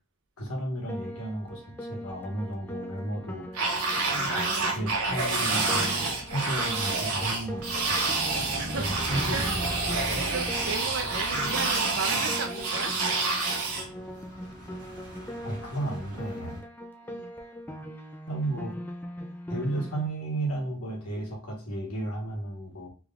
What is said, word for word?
그 사람이랑 얘기하는 것 자체가 어느 정도 외모도 제 그건 아닌데 뭐 배우자 상이라는 거에 대해서까지 얘기를 하면은 뭐